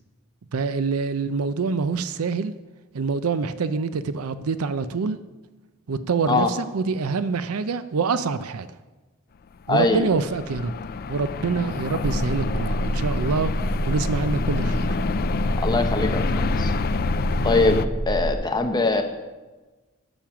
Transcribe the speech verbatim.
فالموضوع ماهوش سهل، الموضوع محتاج ان انت تبقى ابديت على طول وتطور اه نفسك، ودي اهم حاجه واصعب حاجه. وربنا ايوه يوفقك يا رب، وربنا يا رب يسهل لك الامور ان شاء الله، ونسمع عنك كل خير. الله يخليك يا باشمهندس. طيب آه، تحب